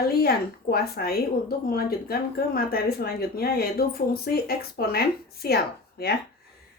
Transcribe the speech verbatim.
kalian kuasai untuk melanjutkan ke materi selanjutnya, yaitu fungsi eksponensial ya.